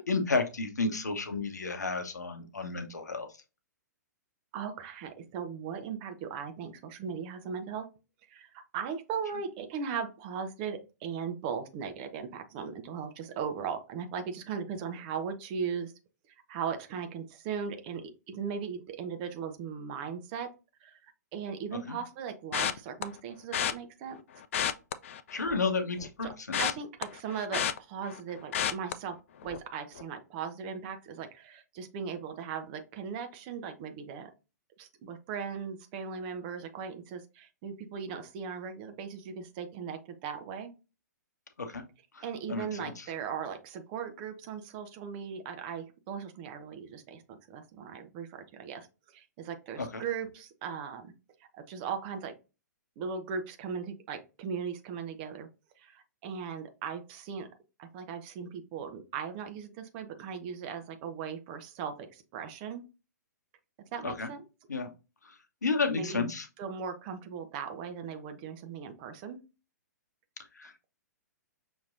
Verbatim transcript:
impact do you think social media has on on mental health? Okay, so what impact do I think social media has on mental health? I feel Sure. like it can have positive and both negative impacts on mental health just overall. And I feel like it just kind of depends on how it's used, how it's kind of consumed, and e- even maybe the individual's mindset and even Okay. possibly like life circumstances, if that makes sense. Sure. No, that makes So perfect I sense. think like some of the positive, like myself, ways I've seen like positive impacts is like just being able to have the connection, like maybe the with friends, family members, acquaintances, maybe people you don't see on a regular basis. You can stay connected that way. Okay. And That even makes like sense. there are like support groups on social media. I, I the only social media I really use is Facebook, so that's the one I refer to, I guess. It's like there's Okay. groups, um, of just all kinds like little groups coming to like communities coming together. And I've seen I feel like I've seen people I have not used it this way, but kinda use it as, like, a way for self-expression, if that makes Okay. sense? Yeah. Yeah, that makes Maybe sense. feel more comfortable that way than they would doing something in person.